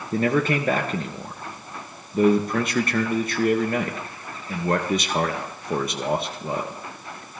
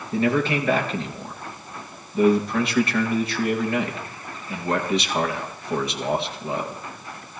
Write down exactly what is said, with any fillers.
They never came back anymore, though the prince returned to the tree every night, and wept his heart out for his lost love.